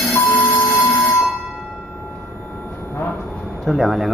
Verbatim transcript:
啊，这两个两个。